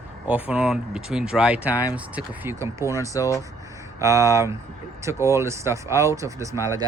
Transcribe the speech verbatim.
off and on between dry times. Took a few components off, um, took all the stuff out of this Malagasy